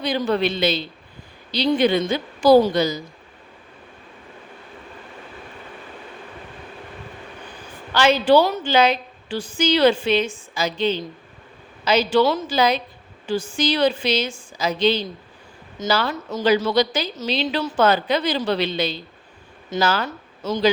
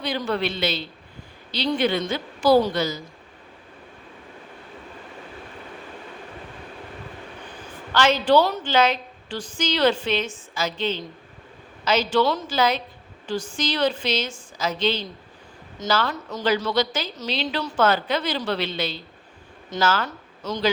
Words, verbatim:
விரும்பவில்லை. இங்கிருந்து போங்கள். I don't like to see your face again. I don't like to see your face again. நான் உங்கள் முகத்தை மீண்டும் பார்க்க விரும்பவில்லை. நான் உங்கள்